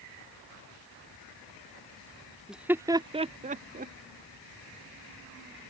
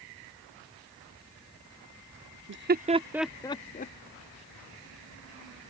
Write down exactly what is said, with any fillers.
(no speech)